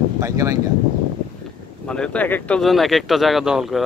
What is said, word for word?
ভাঙ্গা ভাঙ্গা মানে তো এক একটা জন এক একটা জায়গা দখল করে